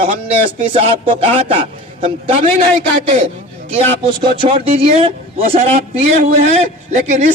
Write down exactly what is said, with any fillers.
हमने एसपी साहब को कहा था, हम कभी नहीं कहते कि आप उसको छोड़ दीजिए, वो शराब पिए हुए हैं, लेकिन इस